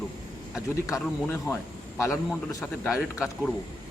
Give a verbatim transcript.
আর যদি কারোর মনে হয় পালন মণ্ডলের সাথে ডাইরেক্ট কাজ করব